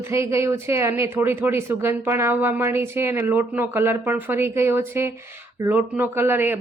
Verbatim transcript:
થઈ ગયું છે અને થોડી થોડી સુગંધ પણ આવવા માંડી છે અને લોટનો કલર પણ ફરી ગયો છે. લોટનો કલર એ